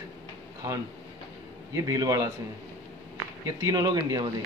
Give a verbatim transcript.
खान, ये भीलवाड़ा से हैं। ये तीनों लोग इंडिया में थे।